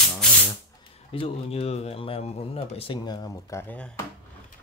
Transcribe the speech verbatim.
Đó, ví dụ như em muốn vệ sinh một cái